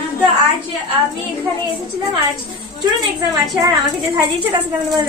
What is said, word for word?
তো আজ আমি এখানে এসেছিলাম, আজ স্টুডেন্ট এক্সাম আছে আর আমাকে যে সাজিয়েছে তার সাথে